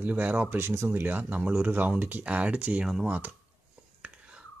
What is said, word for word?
അതിൽ വേറെ ഓപ്പറേഷൻസ് ഒന്നുമില്ല, നമ്മളൊരു റൗണ്ടിക്ക് ആഡ് ചെയ്യണമെന്ന് മാത്രം.